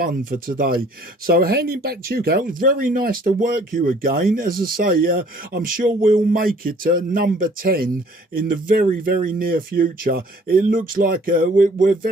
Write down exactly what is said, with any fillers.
fun for today. So handing back to you, Gal. Very nice to work you again. As I say, uh, I'm sure we'll make it to number ten in the very, very near future. It looks like uh, we're, we're very